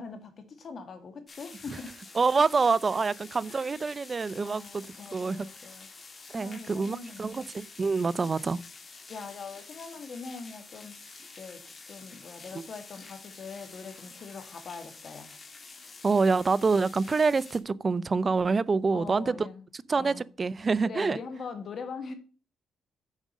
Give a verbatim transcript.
맨날 밖에 뛰쳐나가고, 그치? 어 맞아 맞아. 아 약간 감정이 휘둘리는 음악도 듣고. 맞아, 맞아. 네, 그 음악이 그런 거지. 음 맞아 맞아. 야, 야, 생각난 김에 그냥 좀, 그, 좀 뭐야, 내가 좋아했던 가수들 노래 좀 들으러 가봐야겠다, 야. 어, 야, 나도 약간 플레이리스트 조금 점검을 해보고 어, 너한테도 그래. 어, 추천해줄게. 그래, 우리 한번 노래방에